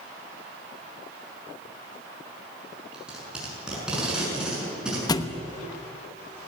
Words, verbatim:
(no speech)